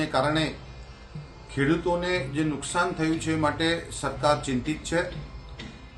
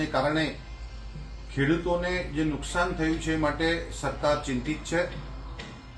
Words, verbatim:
કારણે ખેડૂતોને જે નુકસાન થયું છે એ માટે સરકાર ચિંતિત છે।